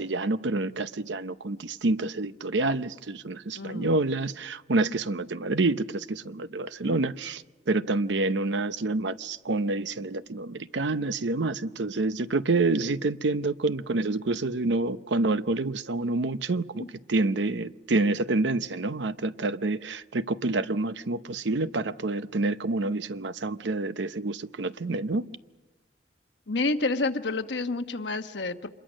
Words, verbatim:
castellano, pero en el castellano con distintas editoriales, entonces unas españolas, unas que son más de Madrid, otras que son más de Barcelona, pero también unas más con ediciones latinoamericanas y demás. Entonces yo creo que sí te entiendo con, con esos gustos de uno, cuando algo le gusta a uno mucho, como que tiende, tiene esa tendencia, ¿no? A tratar de recopilar lo máximo posible para poder tener como una visión más amplia de, de ese gusto que uno tiene, ¿no? Bien interesante, pero lo tuyo es mucho más... Eh,